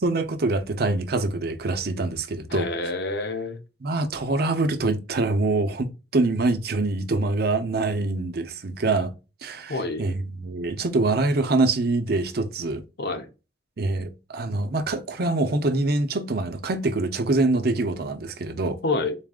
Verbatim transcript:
そんなことがあってタイに家族で暮らしていたんですけれへど、え。まあトラブルといったらもう本当に枚挙にいとまがないんですが、はい。えーちょっと笑える話で一つ、はい。えーあの、まあ、かこれはもう本当にねんちょっと前の帰ってくる直前の出来事なんですけれど、はい。